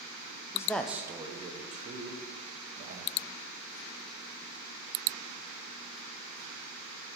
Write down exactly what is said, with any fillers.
Is that story really true?